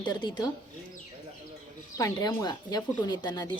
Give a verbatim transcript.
तर तिथं पांढऱ्या मुळा या फुटून येताना दिस